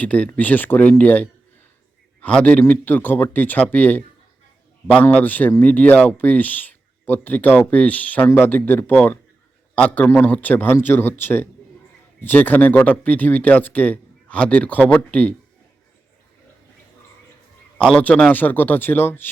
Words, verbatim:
ভিত্তিতে বিশেষ করে ইন্ডিয়ায় হাদির মৃত্যুর খবরটি ছাপিয়ে বাংলাদেশে মিডিয়া অফিস, পত্রিকা অফিস, সাংবাদিকদের পর আক্রমণ হচ্ছে, ভাঙচুর হচ্ছে, যেখানে গোটা পৃথিবীতে আজকে হাদির খবরটি আলোচনায় আসার কথা ছিল